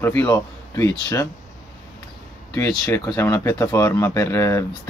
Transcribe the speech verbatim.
profilo Twitch. Twitch che cos'è? Una piattaforma per